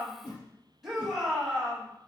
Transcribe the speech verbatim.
Devam.